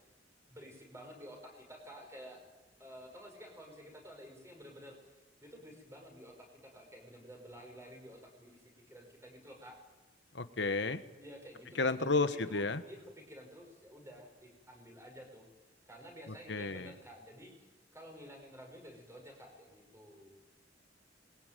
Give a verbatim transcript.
berisik banget di otak kita kak, kayak uh, tau gak sih kak kalau misalnya kita tuh ada insting yang benar-benar dia tuh berisik banget di otak kita kak, kayak benar-benar berlari-lari di otak di isi pikiran kita gitu loh kak. Oke. Okay. Ya, kayak gitu. Pikiran terus gitu ya. Iya kepikiran terus, ya udah diambil aja tuh. Karena biasanya okay. benar kak. Jadi kalau ngilangin ragu dari situ aja kak.